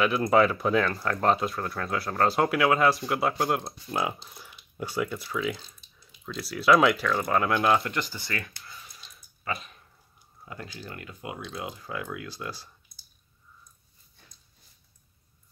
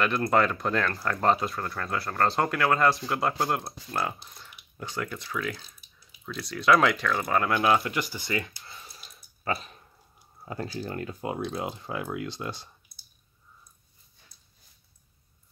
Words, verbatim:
I didn't buy to put in. I bought this for the transmission, but I was hoping I would have some good luck with it, but no. Looks like it's pretty, pretty seized. I might tear the bottom end off it just to see, but I think she's going to need a full rebuild if I ever use this.